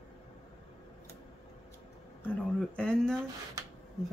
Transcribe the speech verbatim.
Alors le N, il